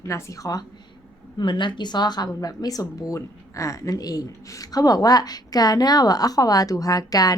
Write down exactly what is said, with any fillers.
นาซิคอเหมือนนากิซอค่ะเหมือนแบบไม่สมบูรณ์อ่านั่นเองเขาบอกว่ากาน่าวะอัควาตูฮากา